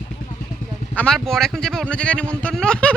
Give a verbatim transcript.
আমার বর এখন যাবে অন্য জায়গায় নিমন্ত্রণ।